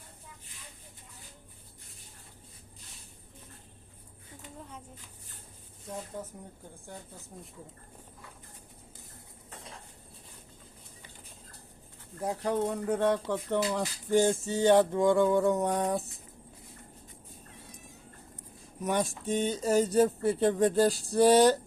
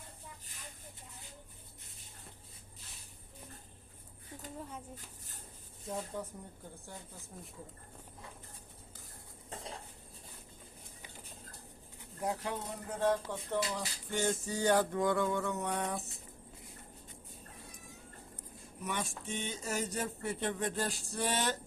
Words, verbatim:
গুলো হাজির চার পাঁচ মিনিট করে চার পাঁচ মিনিট করে দেখো বন্ধুরা কত মাছ পেয়েছি আর বড় বড় মাছ মাছটি এই যে পেটে বেঁধেছে